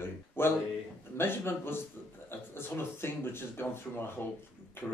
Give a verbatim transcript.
Well, measurement was a sort of thing which has gone through my whole career.